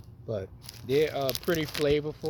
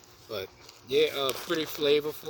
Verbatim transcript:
But they are pretty flavorful.